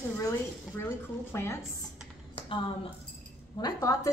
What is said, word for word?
They're really, really cool plants. Um, when I bought this,